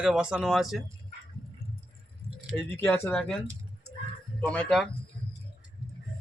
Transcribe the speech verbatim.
বসানো আছে। এইদিকে আছে দেখেন টমেটো।